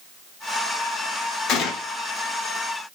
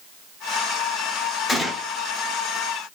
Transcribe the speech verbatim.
(no speech)